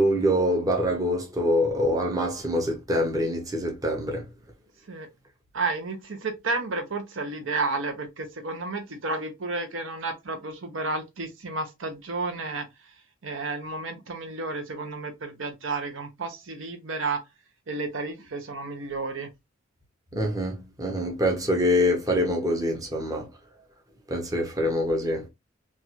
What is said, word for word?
luglio barra agosto o al massimo settembre, inizi settembre. Sì. Eh, inizi settembre forse è l'ideale perché secondo me ti trovi pure che non è proprio super altissima stagione, eh, è il momento migliore secondo me per viaggiare, che un po' si libera e le tariffe sono migliori. Mhm, mhm. Penso che faremo così, insomma, penso che faremo così.